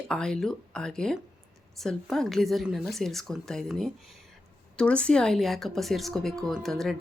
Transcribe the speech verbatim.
Oil ಹಾಗೆ ಸ್ವಲ್ಪ ಗ್ಲಿಸರಿನನ್ನು ಸೇರಿಸ್ಕೊತಾ ಇದ್ದೀನಿ. ತುಳಸಿ ಆಯಿಲ್ ಯಾಕಪ್ಪ ಸೇರಿಸ್ಕೋಬೇಕು ಅಂತಂದರೆ